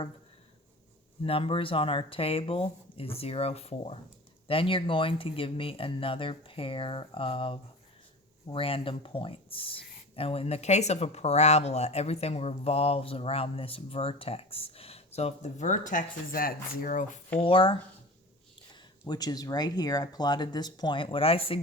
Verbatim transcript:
numbers on our table is zero, four. Then you're going to give me another pair of random points. And in the case of a parabola, everything revolves around this vertex. So if the vertex is at zero, four, which is right here, I plotted this point, what I suggest